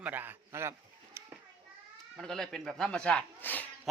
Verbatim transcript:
ธรรมดานะครับมันก็เลยเป็นแบบธรรมชาติ